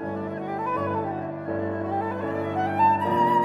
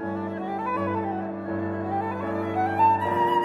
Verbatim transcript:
(no speech)